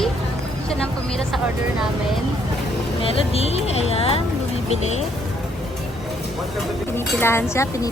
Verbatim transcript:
Siya nang pumila sa order namin. Melody, ayan, bumibili. Pinipilahan siya, pinipilahan.